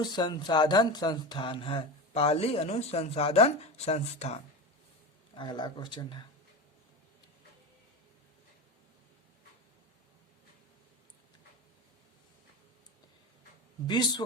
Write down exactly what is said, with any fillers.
अनुसंधान संस्थान है, पाली अनुसंधान संस्थान। अगला क्वेश्चन है, विश्व